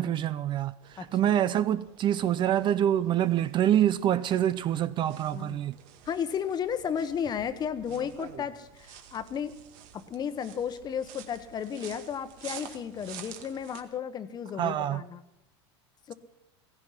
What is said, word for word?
Confusion हो गया। तो मैं अच्छा। ऐसा कुछ चीज सोच रहा था जो मतलब लिटरली इसको अच्छे से छू सकता हूँ प्रॉपरली। हाँ, इसीलिए मुझे ना समझ नहीं आया कि आप धुएं को टच, आपने अपने संतोष के लिए उसको टच कर भी लिया तो आप क्या ही फील करोगे, इसलिए मैं वहाँ थोड़ा कंफ्यूज हो गई बताना।